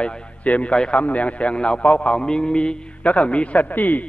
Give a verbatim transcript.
เจมไก่คำแหนงแสงหนาวเป้าขาวมิงมีแล้วก็มีสติ